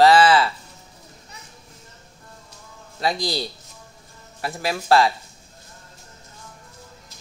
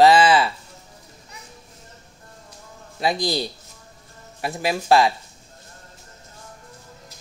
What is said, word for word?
Ba. Lagi. Kan sampai empat.